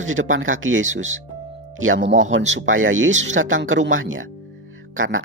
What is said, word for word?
di depan kaki Yesus. Ia memohon supaya Yesus datang ke rumahnya, karena